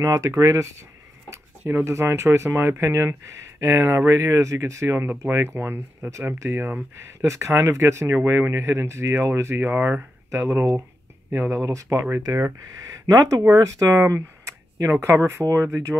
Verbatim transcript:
not the greatest, you know, design choice in my opinion. And uh, right here, as you can see on the blank one that's empty, um, this kind of gets in your way when you're hitting Z L or Z R. That little, you know, that little spot right there. Not the worst, um, you know, cover for the Jordan.